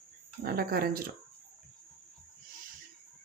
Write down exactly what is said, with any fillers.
நல்லா கரைஞ்சிரும்.